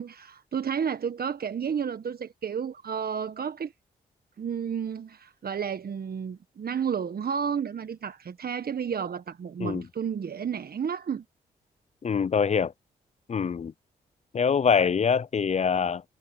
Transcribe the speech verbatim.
Tôi thấy là tôi có cảm giác như là tôi sẽ kiểu ờ, có cái ừm, gọi là ừm, năng lượng hơn để mà đi tập thể thao, chứ bây giờ mà tập một mình Ừ, tôi dễ nản lắm. ừ, tôi hiểu. Ừ. Nếu vậy á, thì à,